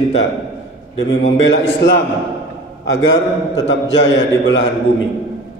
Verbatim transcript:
Cinta demi membela Islam agar tetap jaya di belahan bumi.